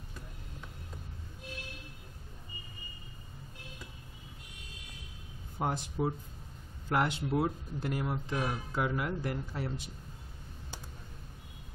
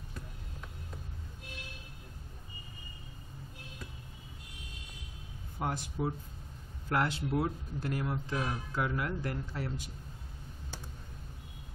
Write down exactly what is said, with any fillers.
fast boot, flash boot, the name of the kernel, then I M G.